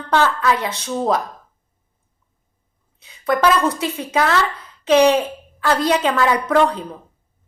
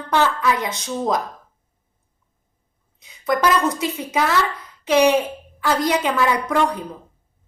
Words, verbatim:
a Yeshua. Fue para justificar que había que amar al prójimo.